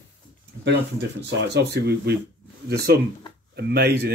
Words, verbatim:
been on from different sites. Obviously, we, we there's some amazing